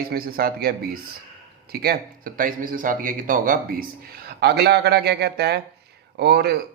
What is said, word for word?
में से सात गया बीस, ठीक है, सत्ताईस में से सात गया कितना होगा बीस। अगला आंकड़ा क्या कहता है, और